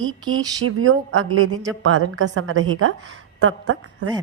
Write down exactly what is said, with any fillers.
कि शिव योग अगले दिन जब पारण का समय रहेगा तब तक रहना।